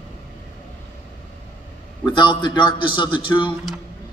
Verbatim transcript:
Without the darkness of the tomb,